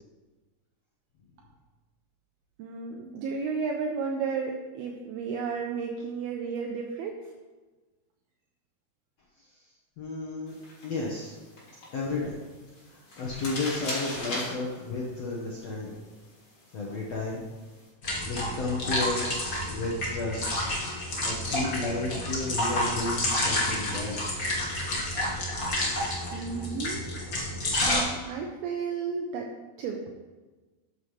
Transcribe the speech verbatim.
Mm, do you ever wonder if we are making a real difference? Hmm, yes, every day. Our students are light up with understanding. Every time they come to us with trust and feel like uh, we are doing something right. Mm-hmm. Mm, I feel that too.